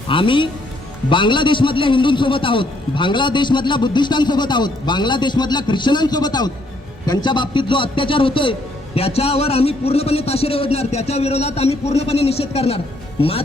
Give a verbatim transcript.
आम्ही बांगलादेशमधल्या हिंदूंसोबत आहोत, बांगलादेशमधल्या बुद्धिस्टांसोबत आहोत, बांगलादेशमधल्या ख्रिश्चनांसोबत आहोत. त्यांच्या बाबतीत जो अत्याचार होतोय त्याच्यावर आम्ही पूर्णपणे ताशेरे ओढणार, त्याच्या विरोधात आम्ही पूर्णपणे निषेध करणार.